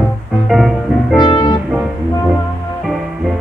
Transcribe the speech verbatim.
(no speech)